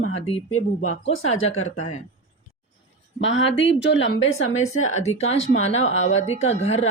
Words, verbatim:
महाद्वीपीय भूभाग को साझा करता है। महाद्वीप जो लंबे समय से अधिकांश मानव आबादी का घर